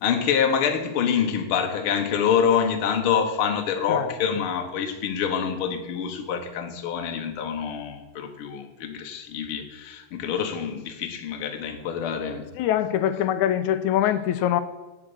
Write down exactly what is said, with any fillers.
Anche magari tipo Linkin Park, che anche loro ogni tanto fanno del rock, Certo. ma poi spingevano un po' di più su qualche canzone, diventavano un pelo più, più aggressivi. Anche loro sono difficili magari da inquadrare. Sì, anche perché magari in certi momenti sono